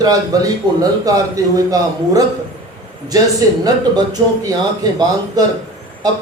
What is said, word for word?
राज बलि को ललकारते हुए कहा, मूर्ख, जैसे नट बच्चों की आंखें बांधकर